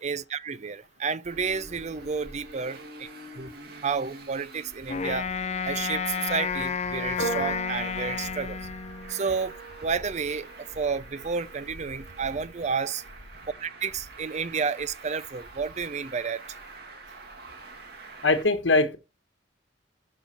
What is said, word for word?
is everywhere. And today's we will go deeper into how politics in India has shaped society, where it's strong and where it struggles. So, by the way, for before continuing, I want to ask, politics in India is colorful. What do you mean by that? I think like